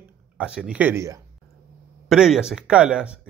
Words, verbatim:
hacia Nigeria. Previas escalas